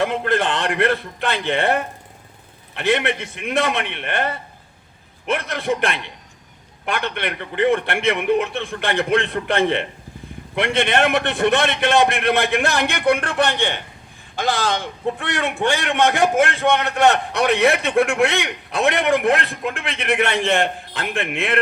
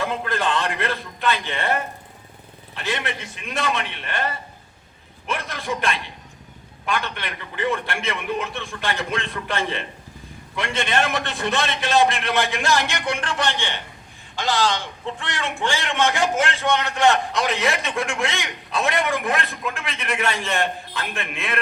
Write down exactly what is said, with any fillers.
நமக்குள்ள ஆறு பேரை சுட்டாங்க. அதே மாதிரி சிந்தாமணியில ஒருத்தர் சுட்டாங்க. பாட்டத்தில் இருக்கக்கூடிய ஒரு தம்பியை வந்து ஒருத்தர் சுட்டாங்க, போலீஸ் சுட்டாங்க. கொஞ்ச நேரம் மட்டும் சுதாரிக்கலாம் அப்படின்ற மாதிரி அங்கே கொண்டிருப்பாங்க. குற்றுயிரும் குறையுமாக போலீஸ் வாகனத்துல அவரை ஏற்றி கொண்டு போய் அவரே ஒரு போலீஸ் கொண்டு போய்கிட்டு இருக்கிறாங்க. அந்த நேரம்